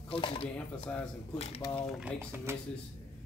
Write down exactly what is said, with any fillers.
Coach has been emphasizing push the ball, make some misses,